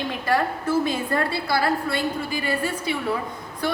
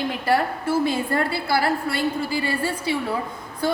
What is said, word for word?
meter to measure the current flowing through the resistive load. So